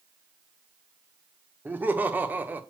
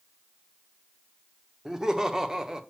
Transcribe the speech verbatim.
(no speech)